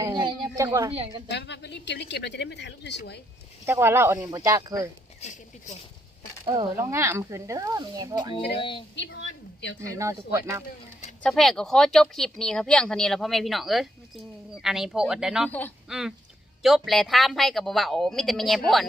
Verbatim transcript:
จักว่ามาไปรีบเก็บรีบเก็บเราจะได้ไม่ถ่ายรูปสวยๆจักว่าเราอันนี้บ่จักเคยเออลองงามขึ้นเด้อแม่พ่ออันนี้เด้อพี่พรเดี๋ยวถ่ายนอนทุกคนเนาะเจ้าแพรก็ขอจบคลิปนี้ค่ะเพียงเท่านี้แล้วพ่อแม่พี่น้องเอ้ยจริงอันนี้โพดได้เนาะอืมจบแล้วถามไผก็บ่เว้ามีแต่แม่ใหญ่พ่อ